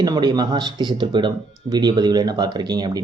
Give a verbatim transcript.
நம்முடைய மகாசக்தி சித்திரப்பீடம் வீடியோ பதிவில் என்ன பார்க்குறீங்க அப்படின்னு